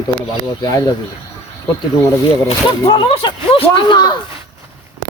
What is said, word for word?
তোমার ভালোবাসে আজ রাখি সত্যি তোমার বিয়ে করার